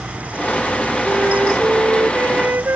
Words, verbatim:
(no speech)